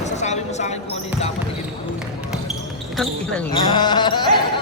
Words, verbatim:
Sasabi mo sa akin kung ano yung dapat i-improve. Ang ilang yan.